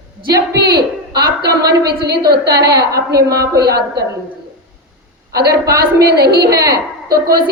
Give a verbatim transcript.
जब भी आपका मन विचलित होता है अपनी माँ को याद कर लीजिए। अगर पास में नहीं है तो कोशिश